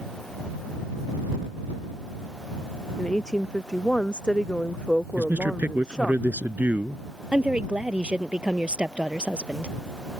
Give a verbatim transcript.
In eighteen fifty-one, steady-going folk were alarmed and shocked. What would this do? I'm very glad he shouldn't become your stepdaughter's husband.